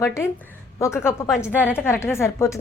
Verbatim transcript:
బట్టి ఒక కప్పు పంచదార అయితే కరెక్ట్గా సరిపోతుంది.